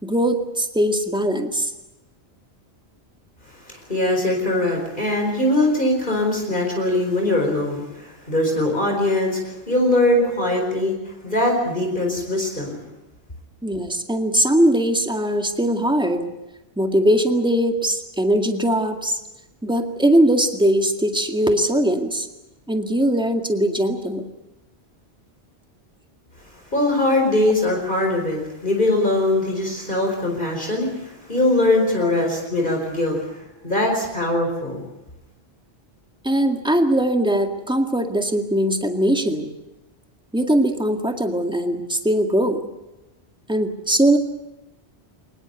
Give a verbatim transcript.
growth stays balanced. Yes, you're correct. And humility comes naturally when you're alone. There's no audience. You'll learn quietly. That deepens wisdom. Yes, and some days are still hard. Motivation dips, energy drops, but even those days teach you resilience, and you learn to be gentle. Well, hard days are part of it. Living alone teaches self compassion. You'll learn to rest without guilt. That's powerful. And I've learned that comfort doesn't mean stagnation. You can be comfortable and still grow. And so